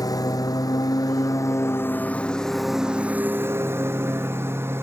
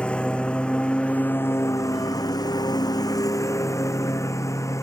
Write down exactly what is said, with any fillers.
(no speech)